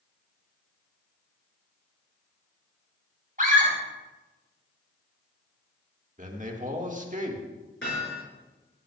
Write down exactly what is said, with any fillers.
Then they fall asleep.